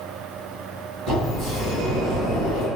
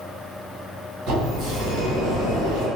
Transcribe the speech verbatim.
(no speech)